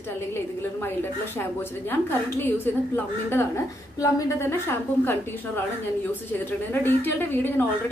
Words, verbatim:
അല്ലെങ്കിൽ ഏതെങ്കിലും മൈൽഡ് ആയിട്ടുള്ള ഷാമ്പൂ വെച്ചിട്ട് ഞാൻ കറന്റ് യൂസ് ചെയ്യുന്ന പ്ലമ്മിന്റെതാണ്. പ്ലമ്മിന്റെ തന്നെ ഷാമ്പൂം കണ്ടീഷണറാണ് ഞാൻ യൂസ് ചെയ്തിട്ടുണ്ട്. ഇതിന്റെ ഡീറ്റെയിൽഡ് വീഡിയോ ഞാൻ ഓൾറെഡി